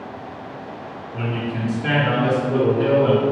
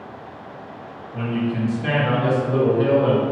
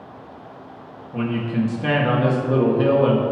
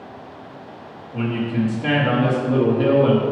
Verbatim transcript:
when you can stand on this little hill and